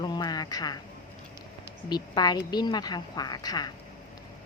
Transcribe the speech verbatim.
ลงมาค่ะบิดปลายริบบิ้นมาทางขวาค่ะ